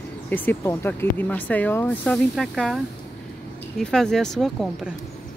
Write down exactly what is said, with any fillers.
esse ponto aqui de Maceió, é só vir pra cá e fazer a sua compra.